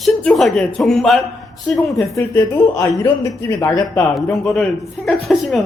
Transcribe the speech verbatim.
신중하게 정말 시공됐을 때도 아 이런 느낌이 나겠다 이런 거를 생각하시면